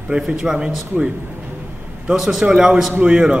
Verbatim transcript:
para efetivamente excluir. Então, se você olhar o excluir, ó,